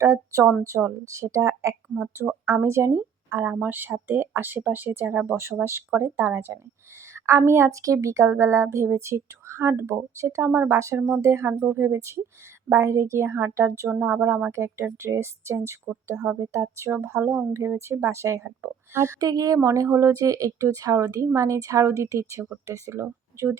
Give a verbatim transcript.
কতটা চঞ্চল সেটা একমাত্র আমি জানি আর আমার সাথে আশেপাশে যারা বসবাস করে তারা জানে। আমি আজকে বিকালবেলা ভেবেছি একটু হাঁটবো, সেটা আমার বাসার মধ্যে হাঁটবো ভেবেছি। বাইরে গিয়ে হাঁটার জন্য আবার আমাকে একটা ড্রেস চেঞ্জ করতে হবে, তার চেয়েও ভালো আমি ভেবেছি বাসায় হাঁটবো। হাঁটতে গিয়ে মনে হলো যে একটু ঝাড়ু দিই, মানে ঝাড়ু দিতে ইচ্ছে করতেছিল। যদি